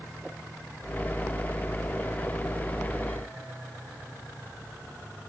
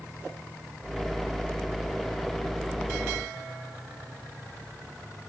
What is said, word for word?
(no speech)